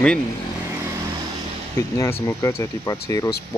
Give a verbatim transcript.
Amin. Beatnya semoga jadi Pajero Sport.